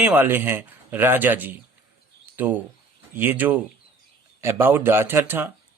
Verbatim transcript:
वाले हैं राजा जी। तो ये जो अबाउट द ऑथर था